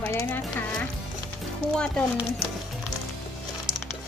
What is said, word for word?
ไว้แล้วนะคะคั่วจน